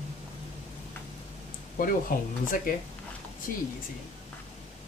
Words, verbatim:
我呢個紅色嘅，黐線。